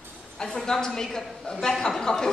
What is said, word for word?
I forgot to make a, a backup copy.